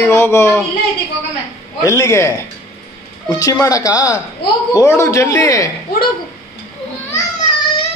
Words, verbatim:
ಹೋಗೋ ಎಲ್ಲಿಗೆ ಉಚ್ಚಿ ಮಾಡಕ ಓಡು ಜಲ್ದಿ